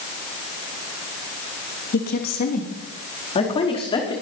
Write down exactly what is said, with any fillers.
He kept saying, I quite expected